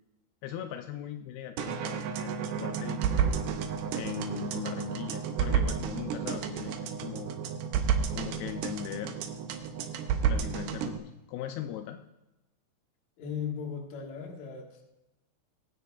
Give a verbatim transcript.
Eso me parece muy, muy negativo que se hace este soporte en Barranquilla, porque pues uno nunca sabe, como, como que entender las diferentes rutas. ¿Cómo es en Bogotá? En Bogotá, la verdad,